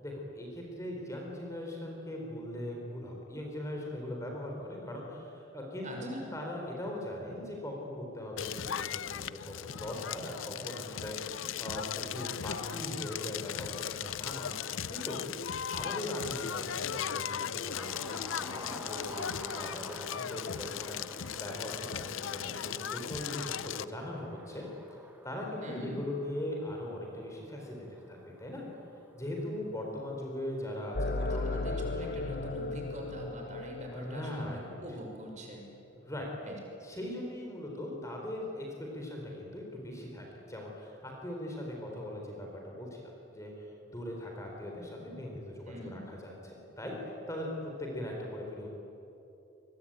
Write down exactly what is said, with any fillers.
দেখুন এই ক্ষেত্রে ইয়াং জেনারেশনকে বললে ভুল হবে। ইয়াং জেনারেশন এগুলো ব্যবহার করে। কারণ আ কিন্তু আচ্ছা। তারা এটাও জানে যে কখন করতে হবে, কখন দরকার আর কখন আসলে আ একটু বাড়তি হয়ে যায় বা কখন আসলে থামার। কিন্তু আমাদের আগে যেটা ছিল সেটা হচ্ছে যে আমরা জানানো হচ্ছে তারা কিন্তু হুম। এগুলো নিয়ে আরো অনেকটা বেশি ফ্যাসিনেটেড থাকবে, তাই না? যেহেতু বর্তমান যুগে যারা আছে তারা তাদের ছোট্ট একটা নতুন অভিজ্ঞতা বা তারা এই ব্যাপারটা আসলে অনেক রাইট, উপভোগ করছে। রাইট। এটাই। সেই জন্যই মূলত তাদের এক্সপেকটেশনটা কিন্তু একটু বেশি থাকে। যেমন আত্মীয়দের সাথে কথা বলার যে ব্যাপারটা বলছিলাম যে দূরে থাকা আত্মীয়দের সাথে নিয়মিত হুম। যোগাযোগ রাখা যাচ্ছে। তাই তাদের প্রত্যেকদিন একটা করে ভিডিও